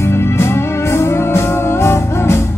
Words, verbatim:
(no speech)